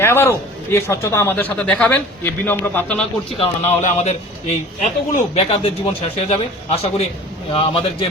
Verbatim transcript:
এবারও এই স্বচ্ছতা আমাদের সাথে দেখাবেন, এই বিনম্র প্রার্থনা করছি, কারণ না হলে আমাদের এই এতগুলো বেকারদের জীবন শেষ হয়ে যাবে। আশা করি আমাদের যে